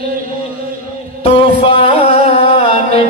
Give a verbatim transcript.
तूफान